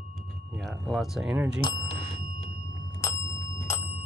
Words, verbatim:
Got lots of energy.